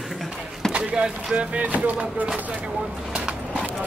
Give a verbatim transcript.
Hey guys, it's uh, Mansfield. I'm going to the second one.